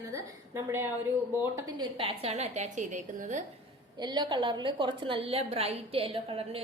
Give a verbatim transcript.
നമ്മുടെ ആ ഒരു ബോട്ടത്തിന്റെ ഒരു പാച്ചാണ് അറ്റാച്ച് ചെയ്തേക്കുന്നത്. യെല്ലോ കളറിൽ കുറച്ച് നല്ല ബ്രൈറ്റ് യെല്ലോ കളറിന്റെ